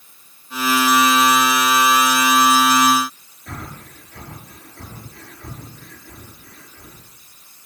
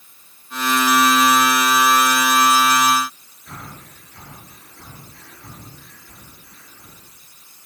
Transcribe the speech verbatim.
(no speech)